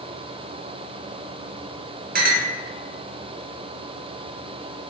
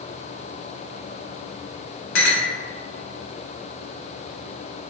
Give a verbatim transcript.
(no speech)